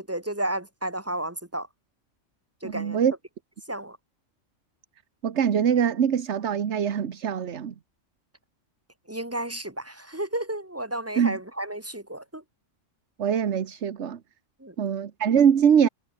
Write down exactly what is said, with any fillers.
对，就在爱爱德华王子岛，就感觉特别向往。我感觉那个那个小岛应该也很漂亮，应该是吧？我倒没还还没去过。我也没去过，嗯，反正今年